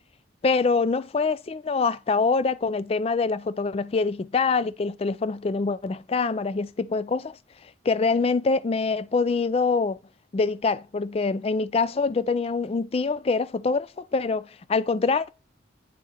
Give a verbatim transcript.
Pero no fue sino hasta ahora con el tema de la fotografía digital y que los teléfonos tienen buenas cámaras y ese tipo de cosas que realmente me he podido dedicar, porque en mi caso yo tenía un, un tío que era fotógrafo, pero al contrario,